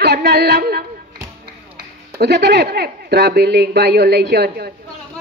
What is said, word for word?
Kanal lang. Unsa to rep? Traveling violation.